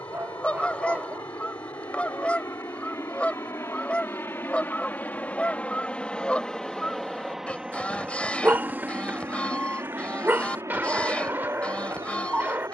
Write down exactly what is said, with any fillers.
(no speech)